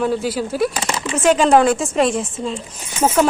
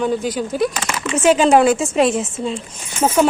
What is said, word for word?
మన ఉద్దేశంతో ఇప్పుడు సెకండ్ రౌండ్ అయితే స్ప్రే చేస్తున్నాను. మొక్క